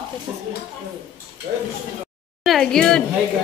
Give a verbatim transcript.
Good.